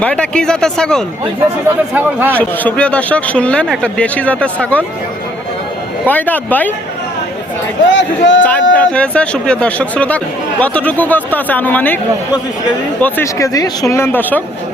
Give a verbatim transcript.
ভাইটা কি জাতের ছাগল? দেশি জাতের ছাগল ভাই। সুপ্রিয় দর্শক শুনলেন, একটা দেশি জাতের ছাগল। কয় দাঁত ভাই? চার দাঁত হয়েছে। সুপ্রিয় দর্শক শ্রোতা, কতটুকু গোস্ত আছে আনুমানিক? পঁচিশ কেজি। পঁচিশ কেজি শুনলেন দর্শক।